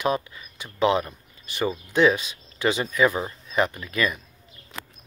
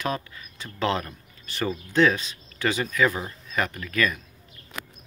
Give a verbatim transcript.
top to bottom, so this doesn't ever happen again.